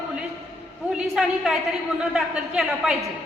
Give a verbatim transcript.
Police पोलिसांनी काहीतरी गुन्हा दाखल केला पाहिजे।